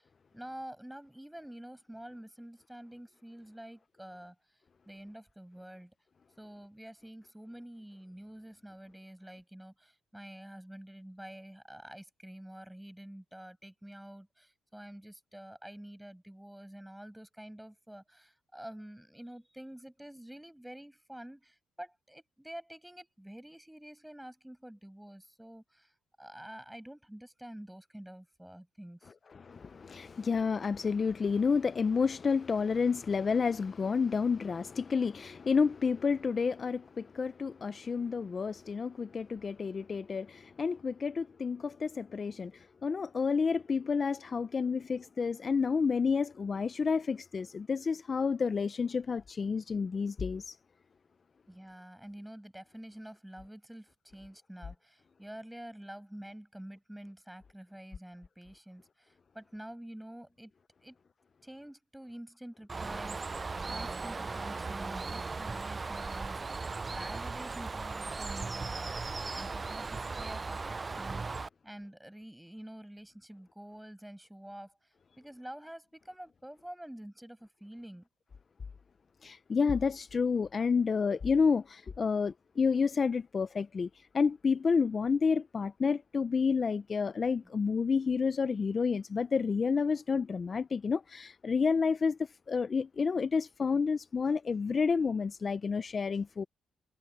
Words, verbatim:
Now, now even you know small misunderstandings feels like uh, the end of the world. So we are seeing so many newses nowadays, like you know, my husband didn't buy uh, ice cream or he didn't uh, take me out, so I'm just uh, I need a divorce and all those kind of uh, um, you know things. It is really very fun, but it, they are taking it very seriously and asking for divorce. So uh, I don't understand those kind of uh, things. Yeah, absolutely. You know, the emotional tolerance level has gone down drastically. You know, people today are quicker to assume the worst, you know, quicker to get irritated and quicker to think of the separation. You know, earlier people asked, how can we fix this? And now many ask, why should I fix this? This is how the relationship have changed in these days. Yeah, and you know, the definition of love itself changed now. Earlier, love meant commitment, sacrifice, and patience. But now, you know, it it changed to instant replies, constant attention, quick reassurance, validation through social media, and public display of affection, and re, you know, relationship goals and show off. Because love has become a performance instead of a feeling. Yeah, that's true. And uh, you know, uh, you you said it perfectly. And people want their partner to be like uh, like movie heroes or heroines, but the real love is not dramatic. You know, real life is the f- uh, y- you know it is found in small everyday moments, like you know sharing food,